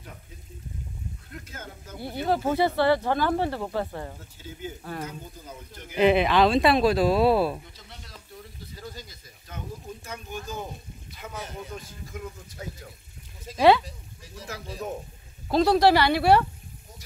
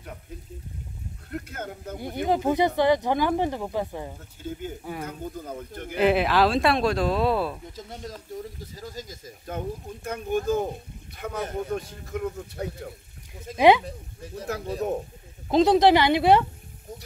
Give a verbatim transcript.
그렇게 아름다운 이, 이거 보셨어요? 저는 한 번도 못 봤어요. 텔레비에 운탕고도 나올 적에. 예, 예. 아 운탕고도. 요청남매 강도 이런 것도 새로 생겼어요. 자, 운탕고도, 차마고도, 싱크로도 차이점. 예? 운탕고도. 공통점이 아니고요?